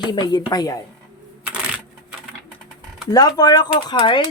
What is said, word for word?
Hindi may yin pa yan. Love Oracle card.